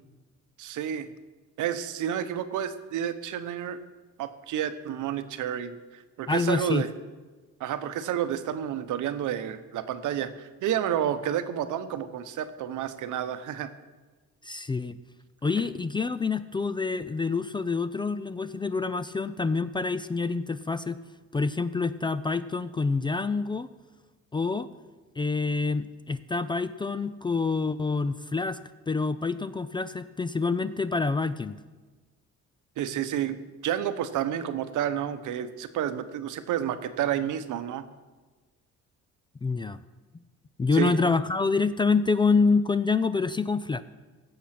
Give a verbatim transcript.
Sí, es, si no me equivoco, es Directioner Object Monitoring, porque es Algo algo así. de, ajá, porque es algo de estar monitoreando eh, la pantalla. Yo ya me lo quedé como don, como concepto más que nada. Sí. Oye, ¿y qué opinas tú de- del uso de otros lenguajes de programación también para diseñar interfaces? Por ejemplo, está Python con Django o eh, está Python con Flask, pero Python con Flask es principalmente para backend. Sí, sí, sí. Django, pues también como tal, ¿no? Que sí puedes meter- sí puedes maquetar ahí mismo, ¿no? Ya. Yo no he Sí, trabajado directamente con, con Django, pero sí con Flask.